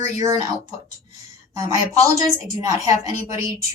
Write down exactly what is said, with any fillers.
urine output. Um, I apologize. I do not have anybody to